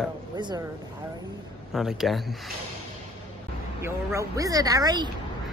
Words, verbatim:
A wizard, Harry. Not again. You're a wizard, Harry.